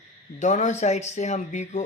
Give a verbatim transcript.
दोनों साइड से हम बी को